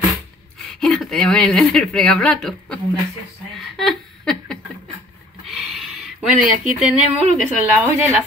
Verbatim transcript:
Y no tenemos en el fregaplato. Un gaseosa, ¿eh? Bueno, y aquí tenemos lo que son la olla y la